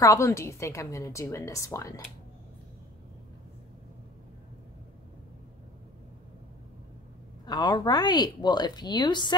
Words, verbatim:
problem do you think I'm going to do in this one? All right. Well, if you say